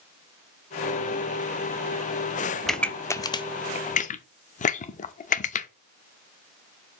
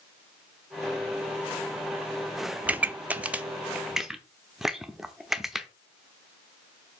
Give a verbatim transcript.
(no speech)